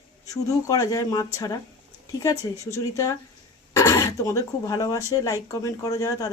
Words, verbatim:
শুধু করা যায় মাছ ছাড়া। ঠিক আছে, সুচরিতা তোমাদের খুব ভালোবাসে, লাইক কমেন্ট করো যারা তাদের